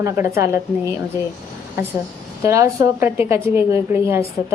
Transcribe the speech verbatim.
कोणाकडे चालत नाही म्हणजे असं. तर असं प्रत्येकाची वेगवेगळी हे असतं.